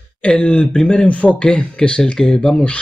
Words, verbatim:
El primer enfoque, que es el que vamos